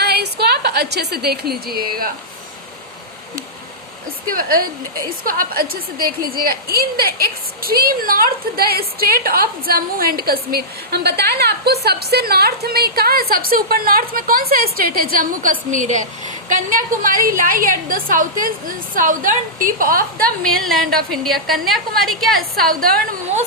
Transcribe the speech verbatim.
इसको आप अच्छे से देख लीजिएगा, इसके इसको आप अच्छे से देख लीजिएगा। In the extreme north the state of Jammu and Kashmir, हम बताएं ना आपको सबसे नॉर्थ में कहाँ है, सबसे ऊपर नॉर्थ में कौन सा स्टेट है, जम्मू कश्मीर है। Kanyakumari lie at the south southern tip of the main land of India, Kanyakumari क्या है, साउदर्न मोस्ट